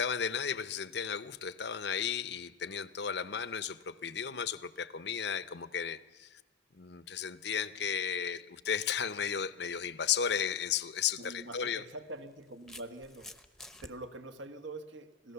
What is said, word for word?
de nadie, pues se sentían a gusto, estaban ahí y tenían todo a la mano en su propio idioma, su propia comida, y como que mm, se sentían que ustedes estaban medio, medios invasores en, en su, en su territorio. Exactamente como invadiendo. Pero lo que nos ayudó es que